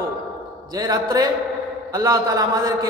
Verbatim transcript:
যে রাত্রে আল্লাহ তাআলা আমাদেরকে